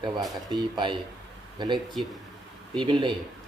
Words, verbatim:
แต่ว่ากะตีไปก็เลยคิดตีเป็นเลข